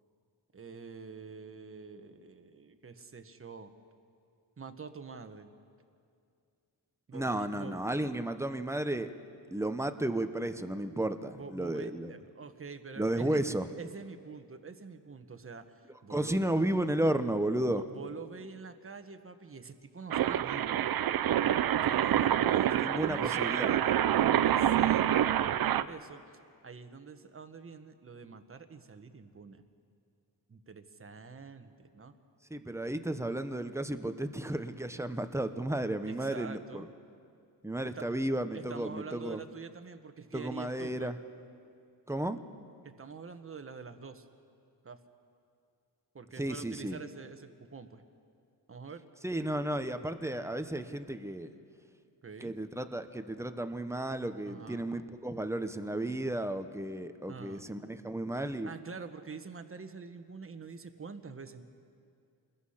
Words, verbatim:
Eh, qué sé yo. Mató a tu madre. No, no, no. Alguien que mató a mi madre, lo mato y voy preso, no me importa. Lo de, lo, okay, pero lo deshueso. Ese, ese es mi punto, ese es mi punto. O sea, cocino vivo en el horno, boludo. Vos lo veis en la calle, papi, y ese tipo no sabe ninguna posibilidad. Por eso, ahí es donde, a donde viene lo de matar y salir impune. Interesante, ¿no? Sí, pero ahí estás hablando del caso hipotético en el que hayan matado a tu madre. A mi Exacto. madre, por, mi madre está, está viva, me toco, me toco, de la tuya también porque es toco que madera. Tú. ¿Cómo? Estamos hablando de la de las dos. Porque sí, es para sí, utilizar sí. Ese, ese cupón, pues. Vamos a ver. Sí, no, no, y aparte a veces hay gente que, okay. que te trata, que te trata muy mal o que Ajá. tiene muy pocos valores en la vida o que, o ah. que se maneja muy mal y... Ah, claro, porque dice matar y salir impune y no dice cuántas veces.